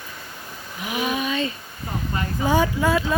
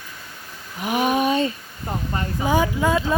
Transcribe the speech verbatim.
สองใบเลิศเลิศ